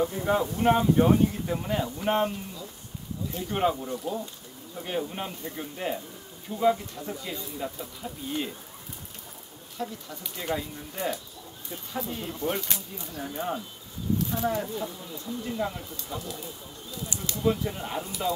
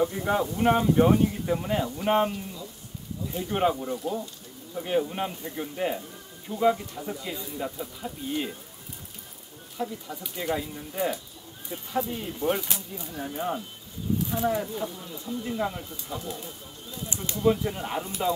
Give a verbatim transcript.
여기가 운암면이기 때문에 운암대교라고 그러고 저게 운암대교인데 교각이 다섯 개 있습니다. 저 탑이 탑이 다섯 개가 있는데 그 탑이 뭘 상징하냐면 하나의 탑은 섬진강을 뜻하고 그 두 번째는 아름다운